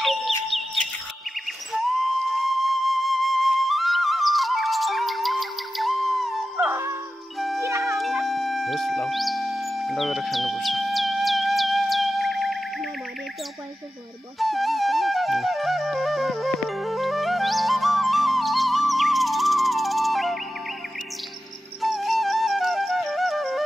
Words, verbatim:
होस् ल लगेर खानुपर्छ नभरे तपाईको घर बस्नु